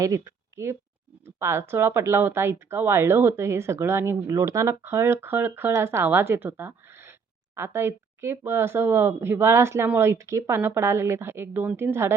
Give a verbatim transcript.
बाहेर इतके पाचोळा पडला होता, इतकं वाळलं होतं हे सगळं आणि लोटताना खळ खळ खळ असा आवाज येत होता. आता इतके प असं हिवाळा असल्यामुळं इतके पानं पडालेले आहेत. एक दोन तीन झाडं